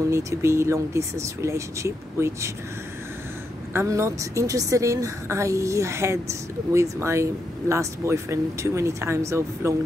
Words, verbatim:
need to be long distance relationship, which I'm not interested in. I had with my last boyfriend too many times of long